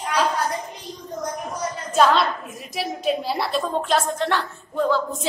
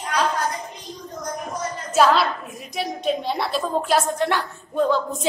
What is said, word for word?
जहाँ return return में है ना, देखो वो क्लास होता है ना, वो उससे